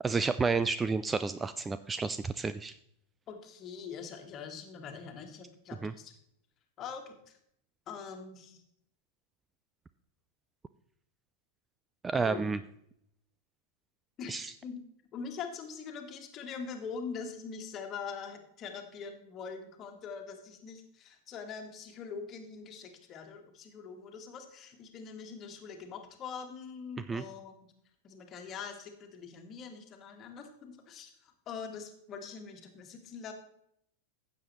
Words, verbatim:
Also ich habe mein Studium zwanzig achtzehn abgeschlossen tatsächlich. Okay, also ja, das ist schon eine Weile her. Ne? Ich habe geglaubt, du Mhm. hast. Ah, okay. Ähm, Ähm, ich, und mich hat zum Psychologiestudium bewogen, dass ich mich selber therapieren wollen konnte, oder dass ich nicht zu einer Psychologin hingeschickt werde oder Psychologen oder sowas. Ich bin nämlich in der Schule gemobbt worden mhm. und also man kann, ja, es liegt natürlich an mir, nicht an allen anderen. Und so. Und das wollte ich nämlich nicht auf mir sitzen lassen.